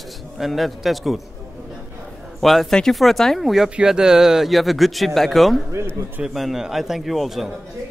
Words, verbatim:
and that, that's good. Well, thank you for your time. We hope you had a, you have a good trip back home. A really good trip, and uh, I thank you also.